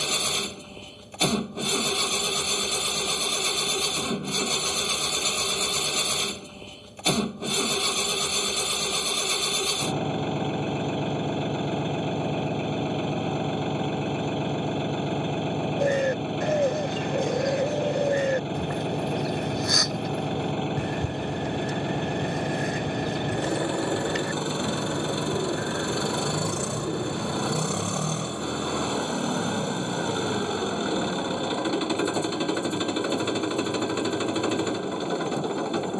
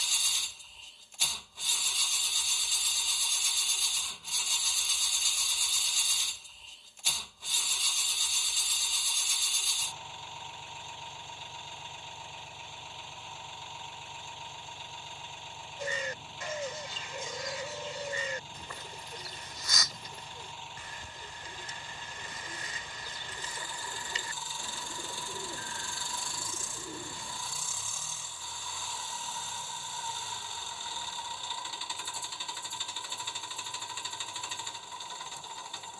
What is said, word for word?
(no speech)